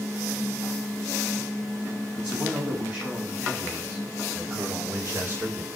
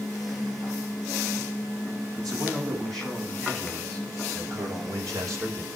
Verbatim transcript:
What's the win over Winchester?